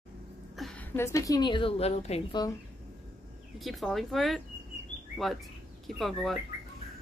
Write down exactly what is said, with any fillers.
This bikini is a little painful. You keep falling for it? What? Keep falling for what?